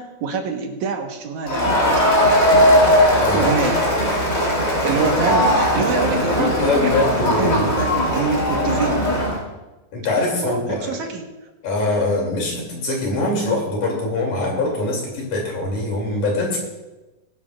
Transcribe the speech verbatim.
وخاب الإبداع والشغلانة انت عارف هو آه مش حته ذكي، ما هو مش لوحده برضه، هو معاه برضه ناس كتير بقت حواليه، هم بدات